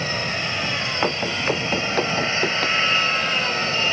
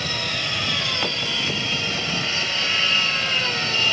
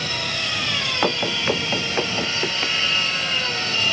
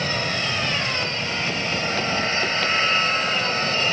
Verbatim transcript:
(no speech)